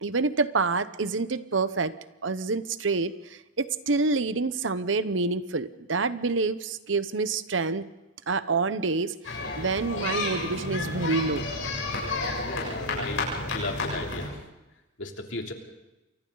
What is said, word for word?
Even if the path isn't it perfect or isn't straight, it's still leading somewhere meaningful. That belief gives me strength uh, on days when my motivation is very low. I love that idea. With the future